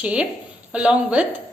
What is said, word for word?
shape along with